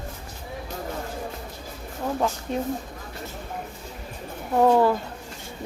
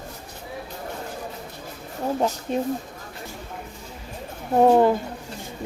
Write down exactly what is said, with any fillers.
Oh, vacuum. Oh.